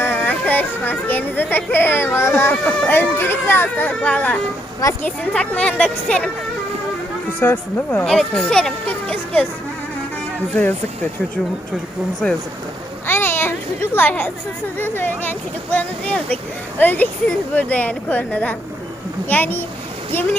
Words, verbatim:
Arkadaş maskenizi takın valla. Ölümcülük ve hastalık valla. Maskesini takmayan da küserim. Küsersin değil mi? Evet aferin. Küserim. Küs küs küs. Bize yazık de çocuğum, çocukluğumuza yazık de. Aynen yani çocuklar size söyleyen çocuklarınızı yazık. Öleceksiniz burada yani koronadan. Yani yemin